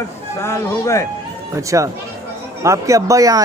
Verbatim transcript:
साल हो गए। अच्छा, आपके अब्बा यहाँ